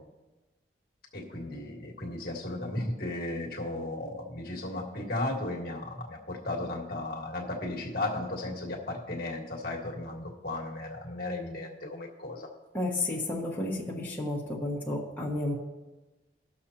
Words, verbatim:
E quindi e quindi sì, assolutamente c'ho mi ci sono applicato e mi ha mi ha portato tanta tanta felicità, tanto senso di appartenenza, sai, tornando qua non era non era evidente come cosa. Eh sì, stando fuori si capisce molto quanto ami un